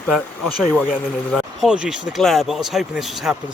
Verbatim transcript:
But I'll show you what I get at the end of the day. Apologies for the glare, but I was hoping this was happening